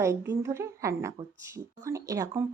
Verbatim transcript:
কয়েকদিন ধরে রান্না করছি। যখন এরকম